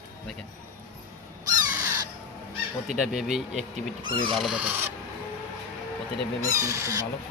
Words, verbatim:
দেখেন প্রতিটা baby activity খুবই ভালো, দেখেন প্রতিটা বেবি অ্যাক্টিভিটি খুব ভালো,